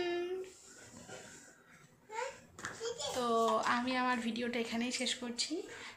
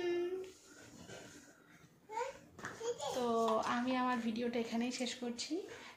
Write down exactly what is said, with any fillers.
তো আমি আমার ভিডিওটা এখানেই শেষ করছি।